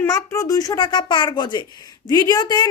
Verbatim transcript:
মাত্র দুইশো টাকা পার গজে। ভিডিওতে